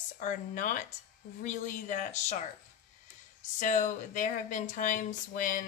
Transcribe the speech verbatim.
are not really that sharp. So there have been times when